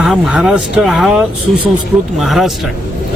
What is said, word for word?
हा महाराष्ट्र हा सुसंस्कृत महाराष्ट्र आहे.